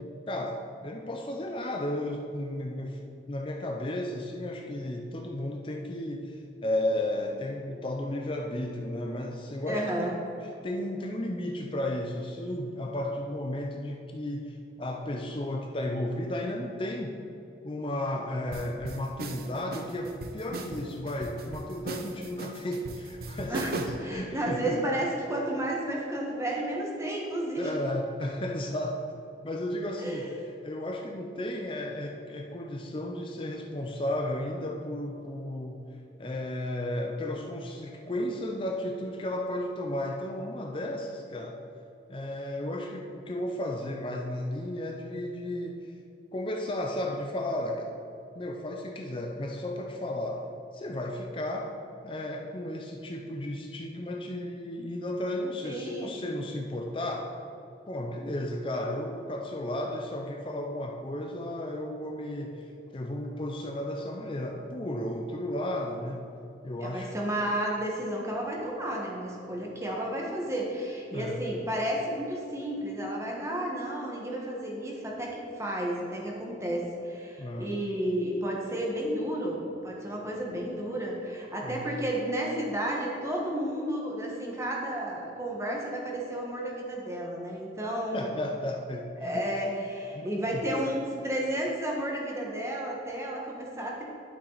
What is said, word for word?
Cara, eu não posso fazer nada. Eu, eu- no meu- na minha cabeça, assim, acho que todo mundo tem que é, tem o tal do livre-arbítrio, né? Mas eu acho que tem, Aham. tem, tem um limite para isso, assim, a partir do momento de que a pessoa que está envolvida ainda não tem uma é, é, maturidade, o que é pior que isso, vai. Maturidade a gente nunca tem. Às vezes parece que quanto mais vai ficando velho, menos tem, inclusive. É, exato. Mas eu digo assim, eu acho que não tem é, é, é condição de ser responsável ainda por, por, é, pelas consequências da atitude que ela pode tomar. Então, numa dessas, cara, é, eu acho que o que eu vou fazer mais na linha é de, de conversar, sabe? De falar, olha, cara, meu, faz se quiser, mas só para te falar, você vai ficar é, com esse tipo de estigma te indo atrás de você. Se Sim. você não se importar, pô, beleza, cara, eu vou ficar do seu lado e se alguém falar alguma coisa, eu vou me, eu vou me posicionar dessa maneira. Por outro lado, né? Eu É, vai acho ser que. uma decisão que ela vai tomar, né? Uma escolha que ela vai fazer. E É, assim, parece muito simples. Ela vai, ah, não, ninguém vai fazer isso, até que faz, até que acontece. é, E, e pode ser bem duro, pode ser uma coisa bem dura. Até é, porque nessa idade, todo mundo, assim, cada conversa vai parecer o amor da vida dela, né? Então. É, e vai ter uns trezentos amor da vida dela até ela começar a ter.